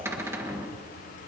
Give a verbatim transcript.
(no speech)